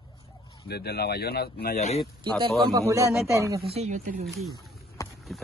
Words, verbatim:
Desde la Bayona, Nayarit, quita a todo el mundo, Julián, este es el cuchillo, este es el cuchillo.